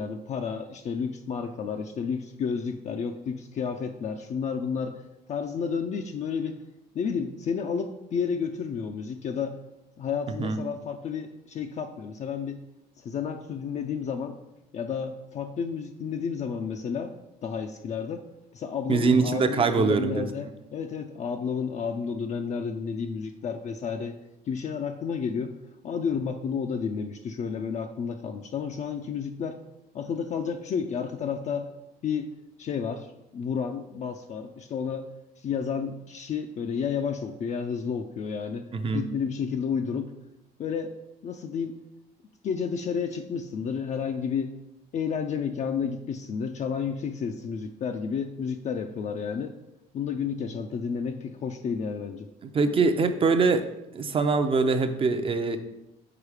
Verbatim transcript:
Yani para, işte lüks markalar, işte lüks gözlükler, yok lüks kıyafetler, şunlar bunlar tarzında döndüğü için böyle bir ne bileyim seni alıp bir yere götürmüyor o müzik ya da Hı hayatında hı. sana farklı bir şey katmıyor. Mesela ben bir Sezen Aksu dinlediğim zaman ya da farklı bir müzik dinlediğim zaman mesela daha eskilerden mesela Müziğin ablamın içinde abim olduğu kayboluyorum diyorsun. dönemlerde evet evet ablamın abimle o dönemlerde dinlediğim müzikler vesaire gibi şeyler aklıma geliyor. Aa diyorum bak bunu o da dinlemişti şöyle böyle aklımda kalmıştı ama şu anki müzikler akılda kalacak bir şey yok ki. Arka tarafta bir şey var vuran bas var işte ona işte yazan kişi böyle ya yavaş okuyor ya hızlı okuyor yani Hı hı. ritmini bir şekilde uydurup böyle nasıl diyeyim gece dışarıya çıkmışsındır herhangi bir eğlence mekanına gitmişsindir çalan yüksek sesli müzikler gibi müzikler yapıyorlar yani. Bunda günlük yaşantı dinlemek pek hoş değil yani bence. Peki hep böyle sanal böyle hep bir e,